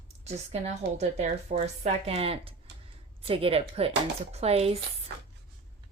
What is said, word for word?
Just gonna hold it there for a second to get it put into place.